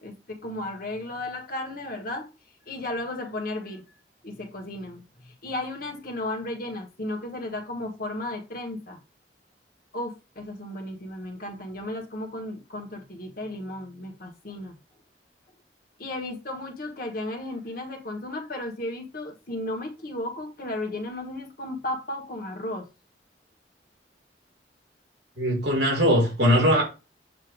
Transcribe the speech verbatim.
este como arreglo de la carne, ¿verdad? Y ya luego se pone a hervir y se cocinan. Y hay unas que no van rellenas, sino que se les da como forma de trenza. Uf, esas son buenísimas, me encantan. Yo me las como con, con tortillita de limón, me fascina. Y he visto mucho que allá en Argentina se consume, pero sí he visto, si no me equivoco, que la rellena no sé si es con papa o con arroz. Eh, Con arroz, con arroz.